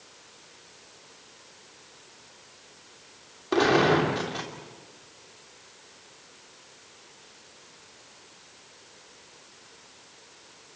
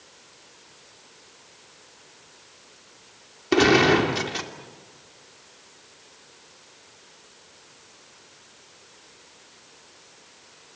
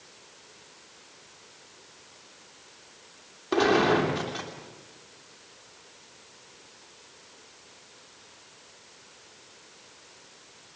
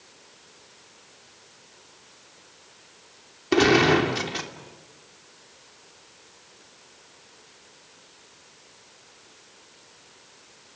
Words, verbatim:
(no speech)